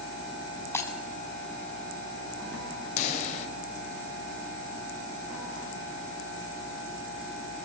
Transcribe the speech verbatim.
(no speech)